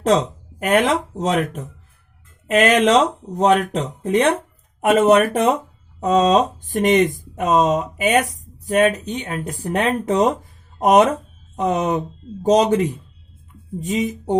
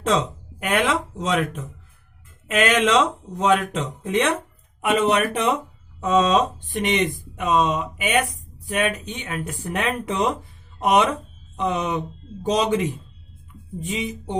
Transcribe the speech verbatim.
Elbert Elbert clear अल्वर्ट स्नेज S Z E and स्नेंट और गॉगरी जी ओ